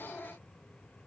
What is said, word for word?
(no speech)